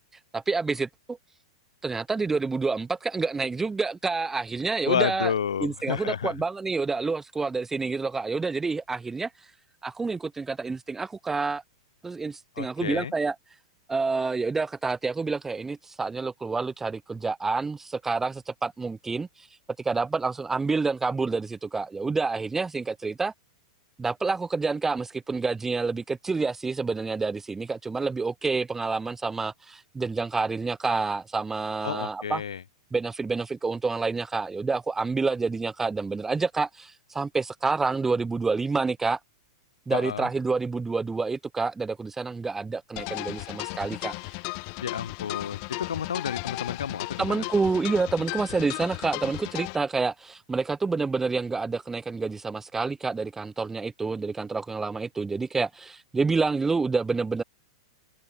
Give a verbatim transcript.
Tapi abis itu, ternyata di dua ribu dua empat Kak, nggak naik juga Kak, akhirnya ya udah, Waduh. insting aku udah kuat banget nih, udah lu harus keluar dari sini gitu loh Kak. Ya udah jadi akhirnya, aku ngikutin kata insting aku Kak, terus insting aku bilang Oke. kayak, eee, ya udah kata hati aku bilang kayak, "Ini saatnya lu keluar, lu cari kerjaan sekarang secepat mungkin, ketika dapat langsung ambil dan kabur dari situ," Kak. Ya udah akhirnya singkat cerita, dapatlah aku kerjaan Kak, meskipun gajinya lebih kecil ya sih sebenarnya dari sini Kak, cuman lebih oke pengalaman sama jenjang karirnya Kak, sama Oh, apa, oke. benefit-benefit keuntungan lainnya Kak. Ya udah aku ambil lah jadinya Kak, dan bener aja Kak, sampai sekarang dua ribu dua lima nih Kak, dari Heeh. terakhir dua ribu dua dua itu Kak, dari aku di sana nggak ada kenaikan gaji sama sekali Kak. Ya ampun, itu kamu tahu dari teman-teman kamu atau gimana? Temenku, iya temenku masih ada di sana Kak, temenku cerita kayak, mereka tuh bener-bener yang nggak ada kenaikan gaji sama sekali Kak, dari kantornya itu, dari kantor aku yang lama itu. Jadi kayak, dia bilang, "Lu udah bener-bener"